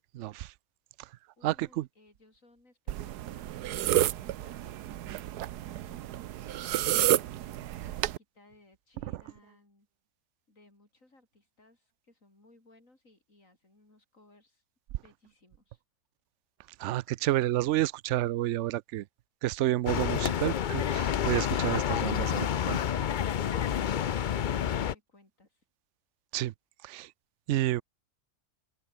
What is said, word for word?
Love. Ah, qué cool. Ellos son especialistas en Quita de Ed Sheeran, de muchos artistas que son muy buenos y, y hacen unos covers bellísimos. Ah, qué chévere. Las voy a escuchar hoy ahora que, que estoy en modo musical. Voy a escuchar estas bandas. ¿Qué cuentas? Sí. Y